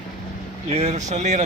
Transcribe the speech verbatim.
ir šalia yra